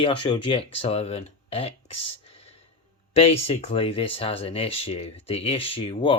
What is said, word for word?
Yosho G X eleven X. Basically, this has an issue. The issue was